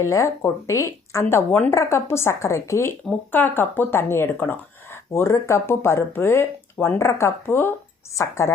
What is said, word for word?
கொட்டி அந்த ஒன்றரை கப்பு சர்க்கரைக்கு முக்கால் கப்பு தண்ணி எடுக்கணும். ஒரு கப்பு பருப்பு, ஒன்றரை கப்பு சர்க்கரை,